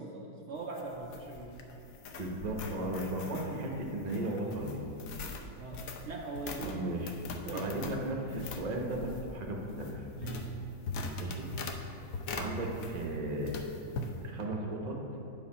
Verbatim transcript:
فواضح بالضبط على البرمجة حتة إن هي وصلت. لا هو ماشي. عايزين نفهم في السؤال ده بس بحاجة مختلفة. عندك خمس خطط